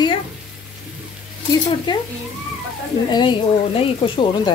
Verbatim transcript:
की सूट क्या नहीं वो नहीं कुछ होर हुंदा